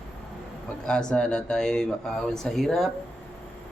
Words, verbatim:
Pag-asa na tayo makaahon sa hirap,